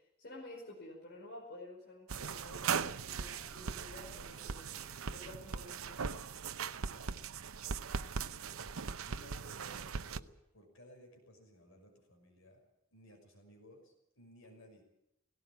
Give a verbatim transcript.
Suena muy estúpido, pero no va a poder usar un por cada día que pases sin hablarle a tu familia, ni a tus amigos, ni a nadie.